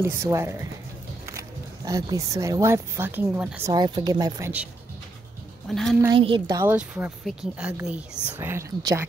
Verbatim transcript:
Ugly sweater. Ugly sweater. What fucking one? Sorry, forgive my French. one hundred ninety-eight dollars for a freaking ugly sweater jacket.